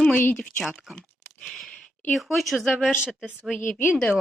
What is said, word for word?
мої дівчатка. І хочу завершити своє відео